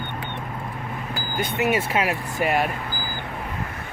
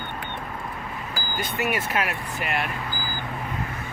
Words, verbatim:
This thing is kind of sad.